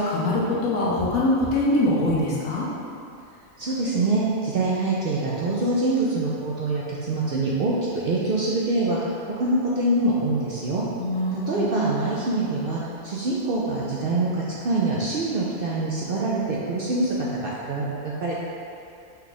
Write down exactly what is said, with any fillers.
変わることは他の古典にも多いですか？そうですね。時代背景や登場人物の行動や結末に大きく影響する例は他の古典にも多いですよ。例えば舞姫では主人公が時代の価値観や周囲の期待に縛られて苦しむ姿が描かれ